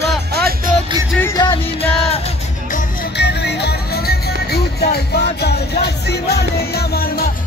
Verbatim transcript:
আর তো কিছু জানি না, উতাল পাতাল যাচ্ছি মানে আমার মা।